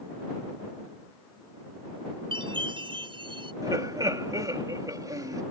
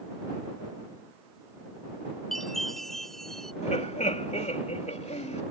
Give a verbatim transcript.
(no speech)